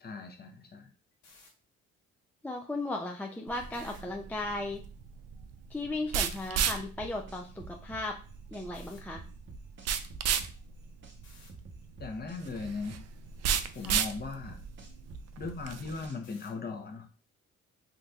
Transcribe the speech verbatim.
ใช่ใช่ใช่แล้วคุณหมวกล่ะคะคิดว่าการออกกำลังกายที่วิ่งสวนสาธารณะมีประโยชน์ต่อสุขภาพอย่างไรบ้างคะอย่างแรกเลยนะผมมองว่าด้วยความที่ว่ามันเป็น outdoor เนาะ